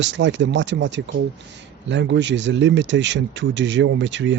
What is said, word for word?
Just like the mathematical language is a limitation to the geometry